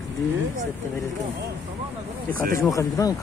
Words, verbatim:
Di, sette verirti. Che cazzo ci muovi di banco?